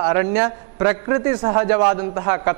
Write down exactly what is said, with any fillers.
ಅರಣ್ಯ ಪ್ರಕೃತಿ ಸಹಜವಾದಂತಹ